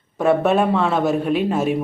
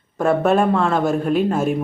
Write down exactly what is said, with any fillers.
பிரபலமானவர்களின் அறிமுகம்.